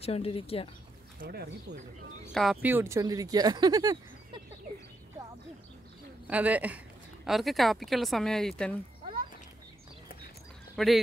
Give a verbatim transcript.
ചോണ്ടിരിക്കുക കാപ്പി കുടിച്ചോണ്ടിരിക്കുക. അതെ, അവർക്ക് കാപ്പിക്കുള്ള സമയമായി. ഇവിടെ